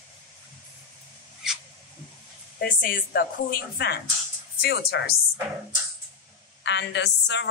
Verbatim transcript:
This is the cooling fan filters and the server